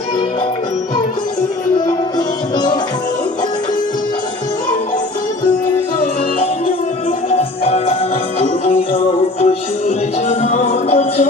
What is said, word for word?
তুমি